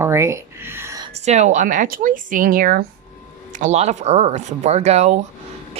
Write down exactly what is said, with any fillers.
All right. So I'm actually seeing here a lot of Earth, Virgo,